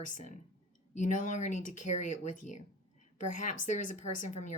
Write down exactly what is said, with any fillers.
person. You no longer need to carry it with you. Perhaps there is a person from your